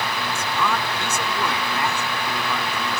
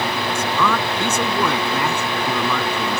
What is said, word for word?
It's hot piece of work, that.